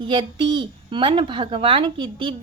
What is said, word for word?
यदि मन भगवान की दिव्य